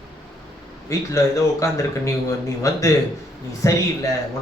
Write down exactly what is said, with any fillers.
வீட்டில் ஏதோ உட்காந்துருக்கு, நீ நீ வந்து நீ சரியில்லை,